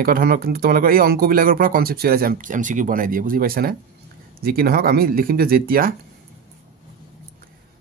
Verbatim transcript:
এনেকুৱা ধৰণৰ কিন্তু তোমালোকৰ এই অংকবিলাকৰ পৰা কনচেপচুৱেলাইজ এমচিকিউ বনাই দিয়ে বুজি পাইছানে যি কি নহওক আমি লিখিম যে যেতিয়া